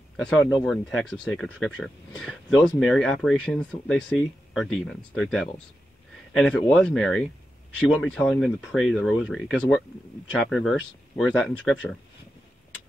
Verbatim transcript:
That's found nowhere in the text of sacred scripture. Those Mary apparitions they see are demons. They're devils. And if it was Mary, she wouldn't be telling them to pray the rosary. Because chapter and verse, where is that in scripture?